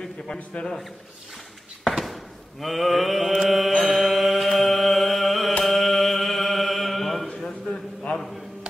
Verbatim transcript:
Que pode esperar. Abi, abi.